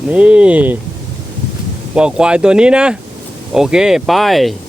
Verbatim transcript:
นี่บอกควายตัวนี้นะโอเคไป